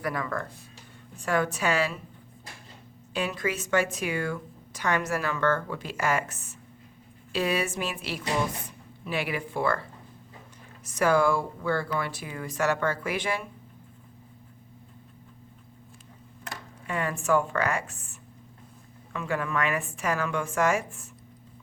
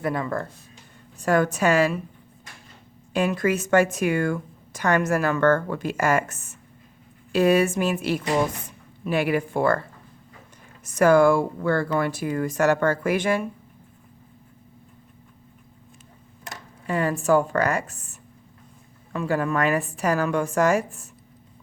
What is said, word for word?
the number. So ten increased by two times the number would be x. Is means equals negative four. So we're going to set up our equation and solve for x. I'm going to minus ten on both sides.